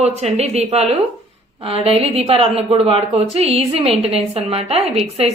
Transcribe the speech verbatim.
వచ్చండి దీపాలు డైలీ దీపారాధనకు కూడా వాడుకోవచ్చు. ఈజీ మెయింటెనెన్స్ అన్నమాట. ఇవి ఎక్సైజ్